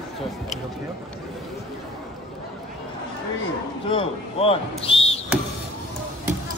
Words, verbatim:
자, 이렇게요. three, two, one.